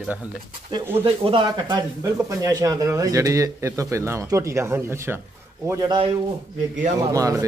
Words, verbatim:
ਜਿਹੜਾ ਹੱਲੇ ਤੇ ਉਹਦਾ ਉਹਦਾ ਕੱਟਾ ਜੀ ਬਿਲਕੁਲ ਪੰਜਾਂ ਛਿਆਂ ਦਿਨਾਂ ਦਾ ਜਿਹੜੀ ਇਹ ਤੋਂ ਪਹਿਲਾਂ ਵਾ ਝੋਟੀ ਦਾ। ਹਾਂਜੀ ਅੱਛਾ ਉਹ ਜਿਹੜਾ ਉਹ ਵੇਗ ਗਿਆ ਮਾਲ